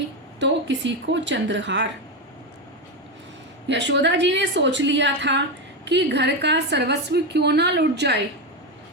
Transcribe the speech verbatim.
तो किसी को चंद्रहार। यशोदा जी ने सोच लिया था कि घर का सर्वस्व क्यों ना लुट जाए,